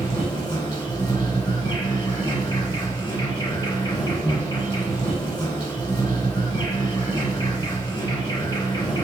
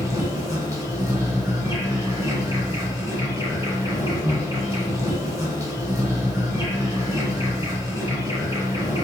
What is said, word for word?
(no speech)